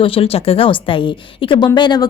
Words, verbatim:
దోశలు చక్కగా వస్తాయి. ఇక బొంబాయి రవ్వ